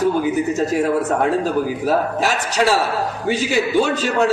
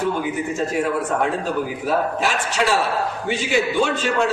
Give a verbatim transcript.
बघितले, त्याच्या चेहऱ्यावरचा आनंद बघितला, त्याच क्षणाला मी जी काही दोन शेप